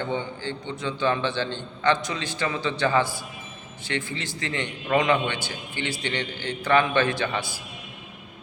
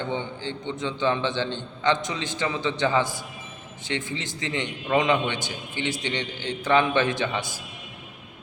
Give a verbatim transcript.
এবং এই পর্যন্ত আমরা জানি আটচল্লিশটা মতো জাহাজ সেই ফিলিস্তিনে রওনা হয়েছে, ফিলিস্তিনের এই ত্রাণবাহী জাহাজ।